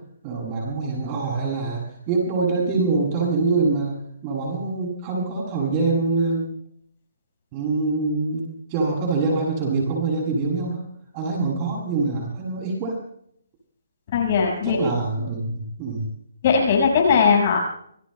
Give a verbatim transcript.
ờ, bạn muốn hẹn hò hay là ghép đôi trái tim rồi cho những người mà mà vẫn không có thời gian, ừm, cho có thời gian lo cho sự nghiệp, không có thời gian tìm hiểu nhau đâu. Anh thấy còn có nhưng mà thấy nó ít quá. À, dạ Chắc thì là, ừ, ừ. dạ em nghĩ là chắc là họ